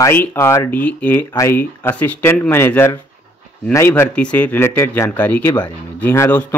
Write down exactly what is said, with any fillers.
I R D A I assistant manager नई भर्ती से रिलेटेड जानकारी के बारे में। जी हाँ दोस्तों,